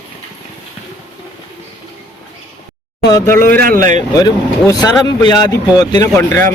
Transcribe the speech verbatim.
ഒരു ഉസറം വ്യാധി പോത്തിനെ കൊണ്ടുവരാൻ